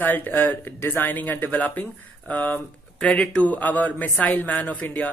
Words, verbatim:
uh, designing and developing. Um, credit to our missile man of India,